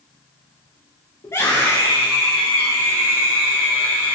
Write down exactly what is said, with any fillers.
(no speech)